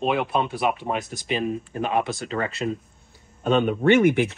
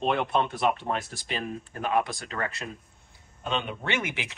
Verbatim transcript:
oil pump is optimized to spin in the opposite direction. And then the really big